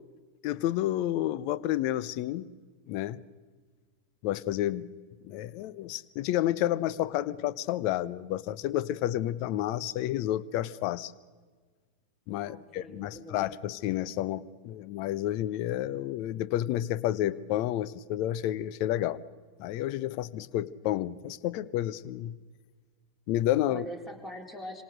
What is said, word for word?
Eu tudo vou aprendendo assim, né? Gosto de fazer. É, antigamente eu era mais focado em prato salgado. Eu gostava, sempre gostei de fazer muita massa e risoto, que eu acho fácil. Mais, é mais prático, assim, né? Só uma, mas hoje em dia, eu- depois eu comecei a fazer pão, essas coisas, eu achei, achei legal. Aí hoje em dia eu faço biscoito, pão, faço qualquer coisa assim. Me dando. Olha, essa parte eu acho